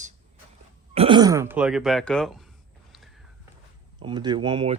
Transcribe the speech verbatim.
Plug it back up. I'm gonna do one more